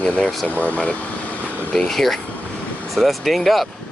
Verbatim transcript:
in there somewhere. I might have dinged here. So that's dinged up.